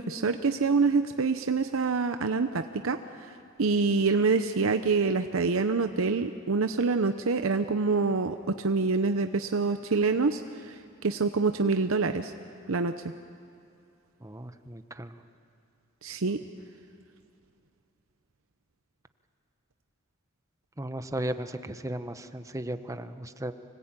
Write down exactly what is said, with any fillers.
profesor que hacía unas expediciones a, a la Antártica y él me decía que la estadía en un hotel una sola noche eran como ocho millones de pesos chilenos, que son como ocho mil dólares la noche. Oh, es muy caro. Sí. No, no sabía, pensé que sí era más sencillo para usted.